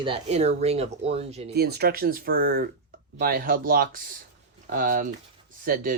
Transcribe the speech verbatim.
that inner ring of orange anymore. The instructions for via hub locks um, said to